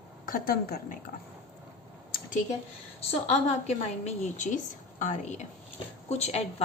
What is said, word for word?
ख़त्म करने का, ठीक है। सो so, अब आपके माइंड में ये चीज़ आ रही है, कुछ एडवाइस